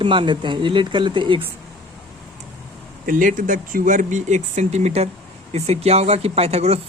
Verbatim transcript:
मान लेते हैं, ये लेट कर लेते हैं एक्स, तो let the Q R B x centimetre. इससे क्या होगा कि पाइथागोरस